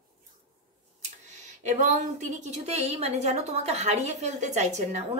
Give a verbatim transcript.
এবং তিনি কিছুতেই মানে যেন তোমাকে হারিয়ে ফেলতে চাইছেন না,